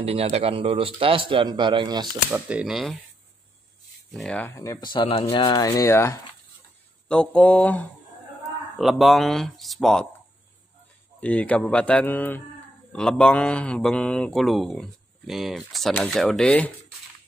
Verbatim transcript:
dinyatakan lulus tes dan barangnya seperti ini. Ini ya, ini pesanannya ini ya. Toko Lebong Sport di Kabupaten Lebong, Bengkulu. Ini pesanan C O D.